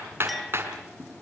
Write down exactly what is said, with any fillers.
(no speech)